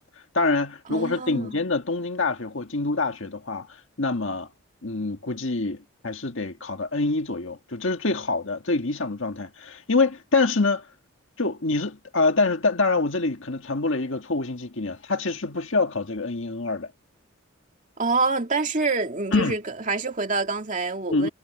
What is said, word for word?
当然，如果是顶哦，尖的东京大学或京都大学的话，那么嗯，估计还是得考到 N 一左右，就这是最好的、最理想的状态。因为但是呢，就你是啊、呃但是但当然我这里可能传播了一个错误信息给你啊，它其实是不需要考这个 N 一 N 二的。哦，但是你就是跟还是回到刚才我问。嗯。